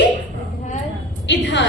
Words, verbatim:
इधर